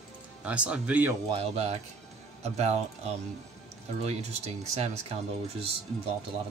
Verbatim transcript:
I saw a video a while back about um, a really interesting Samus combo, which is involved a lot of